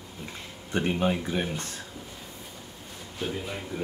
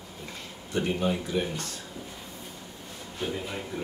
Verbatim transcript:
thirty-nine grams. thirty-nine grams.